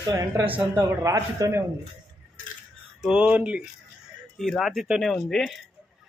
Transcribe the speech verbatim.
So entrance అంతా కూడా రాతితోనే ఉంది, ఓన్లీ ఈ రాతితోనే ఉంది.